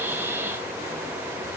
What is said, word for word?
(no speech)